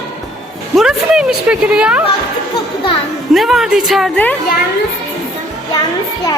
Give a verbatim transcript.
Burası neymiş peki Rüya? Baktık kapıdan. Ne vardı içeride? Yalnız kızım. Yalnız yer.